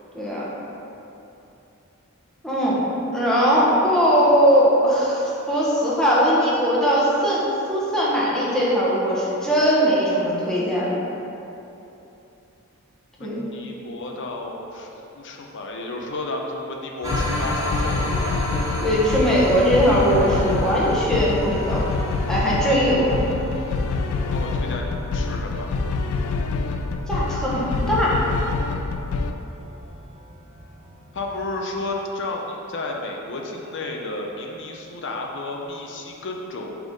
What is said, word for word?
对呀，嗯，然后说实话，温尼伯到圣苏瑟玛丽这条路我是真没什么推荐的。对，温尼伯到苏圣玛利，也就是说咱们从温尼伯出发上车。对，去美国这条路我是完全不知道，哎，还真有。给我推荐你试试吧。价车很大。他不是说让你在美国境内的明尼苏达和密西根州